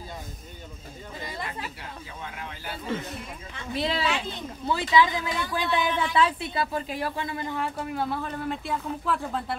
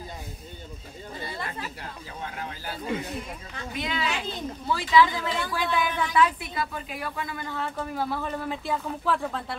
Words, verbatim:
Miren, muy tarde me di cuenta de esa táctica porque yo cuando me enojaba con mi mamá solo me metía como cuatro pantalones.